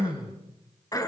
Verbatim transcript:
(no speech)